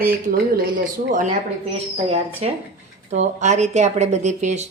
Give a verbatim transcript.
એક લોયું લઈ લેશું અને આપણી પેસ્ટ તૈયાર છે. તો આ રીતે આપણે બધી પેસ્ટ